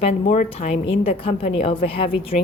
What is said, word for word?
spend more time in the company of a heavy drinker.